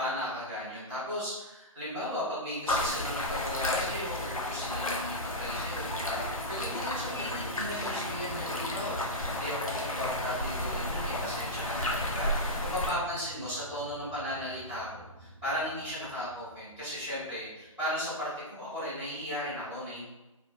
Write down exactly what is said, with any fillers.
nakakagana. Tapos, halimbawa, pag may gusto sila ng pagkawa sa'yo, o gusto nila ng pagkawa sa'yo, pwede mo na sabihin na hindi na sabihin na dito. Hindi ako kapag-ating ko ito, kasi siya ka. Kung mapapansin mo sa tono ng pananalita mo, parang hindi siya naka-open. Kasi syempre, parang sa parte ko, ako rin, nahihiya rin ako,